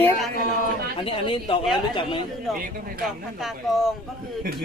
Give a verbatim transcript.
อันนี้อันนี้ดอกอะไรรู้จักไหมดอกผักกาดกองก็คือ